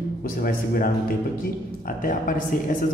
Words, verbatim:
Você vai segurar um tempo aqui até aparecer essas